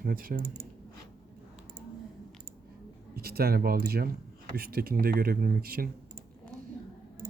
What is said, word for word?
Metre. İki tane bağlayacağım. Üsttekini de görebilmek için.